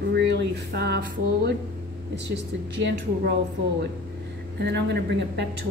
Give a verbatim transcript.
really far forward. It's just a gentle roll forward. And then I'm going to bring it back to